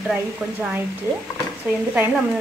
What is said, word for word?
try கொஞ்சம் ஆயிட்டு so இந்த டைமில் நம்ம